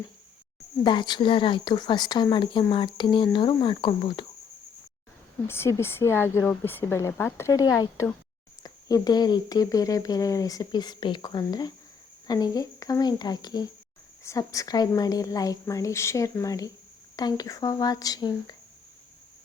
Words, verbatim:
Bachelor ಆಯಿತು, first time ಅಡುಗೆ ಮಾಡ್ತೀನಿ ಅನ್ನೋರು ಮಾಡ್ಕೊಬೋದು. ಬಿಸಿ ಬಿಸಿ ಆಗಿರೋ ಬಿಸಿಬೇಳೆಭಾತ್ ರೆಡಿ ಆಯಿತು. ಇದೇ ರೀತಿ ಬೇರೆ ಬೇರೆ ರೆಸಿಪೀಸ್ ಬೇಕು ಅಂದರೆ ನನಗೆ ಕಮೆಂಟ್ ಹಾಕಿ, ಸಬ್ಸ್ಕ್ರೈಬ್ ಮಾಡಿ, ಲೈಕ್ ಮಾಡಿ, ಶೇರ್ ಮಾಡಿ. Thank you for watching.